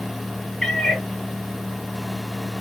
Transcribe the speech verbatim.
(no speech)